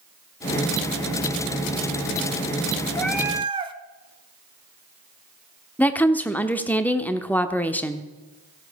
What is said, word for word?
That comes from understanding and cooperation.